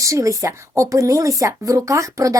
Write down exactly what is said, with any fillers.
лишилися, опинилися в руках продавців.